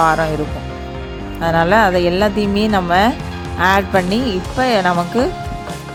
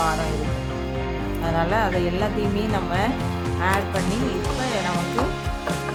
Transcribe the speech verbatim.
காரம் இருக்கும். அதனால் அதை எல்லாத்தையுமே நம்ம ஆட் பண்ணி இப்போ நமக்கு